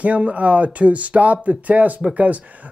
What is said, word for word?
him uh, to stop the test because